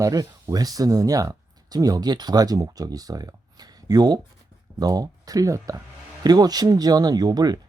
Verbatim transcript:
를 왜 쓰느냐? 지금 여기에 두 가지 목적이 있어요. 욥, 너 틀렸다. 그리고 심지어는 욥을